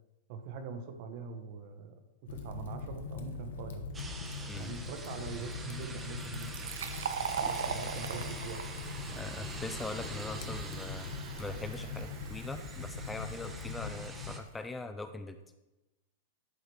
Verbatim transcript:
لو في حاجة مصر عليها و... وتسعة من عشرة ممكن ممكن اتفرج عليها. يعني اتفرجت على ريسن ديد كنت لسه هقول لك ان انا اصلا ما بحبش الحاجات الطويله، بس الحاجه الوحيده الطويله اللي اتفرجت عليها ذا ووكينج ديد.